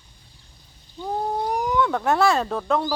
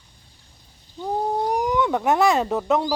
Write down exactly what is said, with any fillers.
โอ้บักละลายน่ะโดดดอง